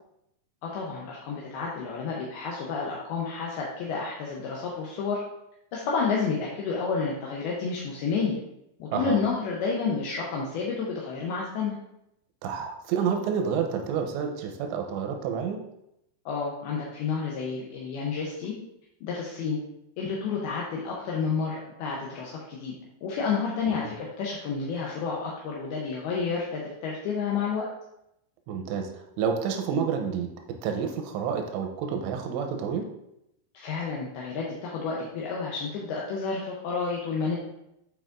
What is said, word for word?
آه طبعًا الأرقام بتتعدل، العلماء بيبحثوا بقى الأرقام حسب كده أحدث الدراسات والصور، بس طبعًا لازم يتأكدوا الأول إن التغيرات دي مش موسمية، وطول أها. النهر دايمًا مش رقم ثابت وبيتغير مع الزمن. صح، في أنهار تانية اتغيّر ترتيبها بسبب اكتشافات أو تغيرات طبيعية؟ آه، عندك في نهر زي ال اليانجستي ده في الصين، اللي طوله اتعدل أكتر من مرة بعد دراسات جديدة، وفي أنهار تانية على فكرة تمام. اكتشفوا إن ليها فروع أطول وده بيغير تد ترتيبها مع الوقت. ممتاز. لو اكتشفوا مجرى جديد، التغيير في الخرائط أو الكتب هياخد وقت طويل؟ فعلًا التغييرات دي بتاخد وقت كبير أوي عشان تبدأ تظهر في الخرايط والمناطق.